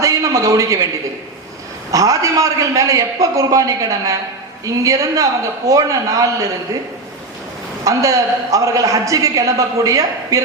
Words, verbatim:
அதையும் நம்ம கவனிக்க வேண்டியது. ஹாதிமார்கள் மேல எப்ப குர்பானி கடமை? இங்கிருந்து அவங்க போன நாள்ல இருந்து அந்த அவர்கள் ஹஜ்ஜுக்கு கிளம்பக்கூடிய